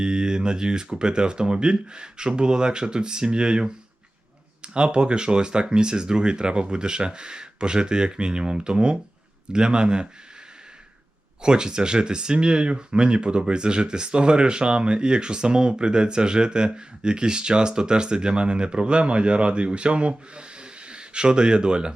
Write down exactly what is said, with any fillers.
і надіюсь купити автомобіль, щоб було легше тут з сім'єю. А поки що ось так місяць-другий треба буде ще пожити як мінімум. Тому для мене хочеться жити з сім'єю, мені подобається жити з товаришами, і якщо самому прийдеться жити якийсь час, то теж це для мене не проблема. Я радий усьому, що дає доля.